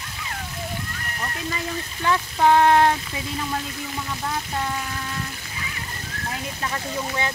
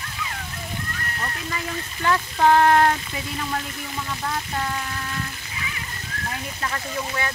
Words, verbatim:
Open na yung splash pad. Pwede nang maligo yung mga bata. Mainit na kasi yung weather.